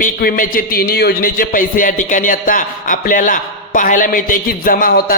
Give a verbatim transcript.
पीक विम्याचे तिन्ही योजनेचे पैसे या ठिकाणी आता आपल्याला पाहायला मिळते की जमा होताना